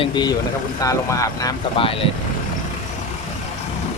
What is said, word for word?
ยังดีอยู่นะครับคุณตาลงมาอาบน้ำสบายเลย